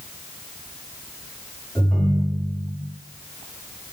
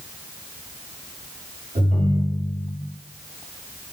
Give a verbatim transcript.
(no speech)